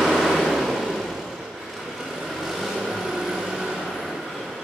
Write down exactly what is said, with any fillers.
(no speech)